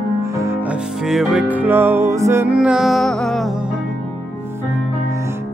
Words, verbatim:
I feel we're close enough.